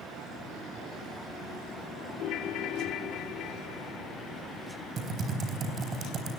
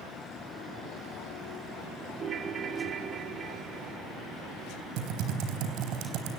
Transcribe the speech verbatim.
(no speech)